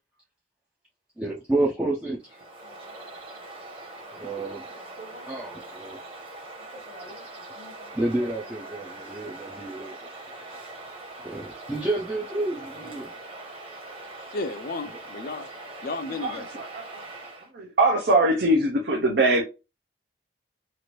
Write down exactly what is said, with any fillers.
Yeah, twelve forty-six. Uh, oh, they did out there. The Jets did too. Yeah, one. But y'all, y'all been against it. All the sorry teams is to put the bag